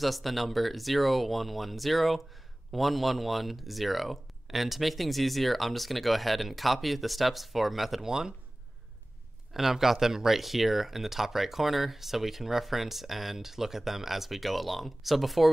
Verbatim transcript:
us the number zero one one zero one one one zero. And to make things easier, I'm just going to go ahead and copy the steps for method one. And I've got them right here in the top right corner, so we can reference and look at them as we go along. So before